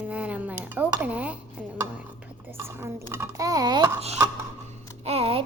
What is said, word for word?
And then I'm going to open it, and I'm going to put this on the edge. edge.